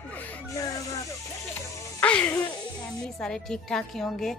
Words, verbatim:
Family सारे ठीक ठाक ही होंगे।